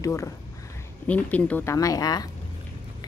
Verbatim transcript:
tidur. Ini pintu utama ya.